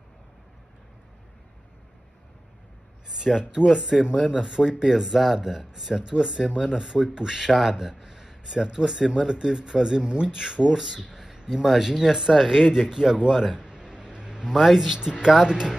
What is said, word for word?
Se a tua semana foi pesada, se a tua semana foi puxada, se a tua semana teve que fazer muito esforço, imagine essa rede aqui agora, mais esticado que